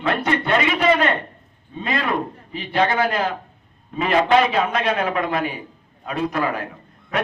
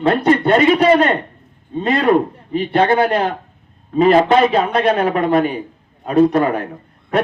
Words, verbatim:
మంచి జరిగితేనే మీరు ఈ జగన్ అనే మీ అబ్బాయికి అండగా నిలబడమని అడుగుతున్నాడు ఆయన.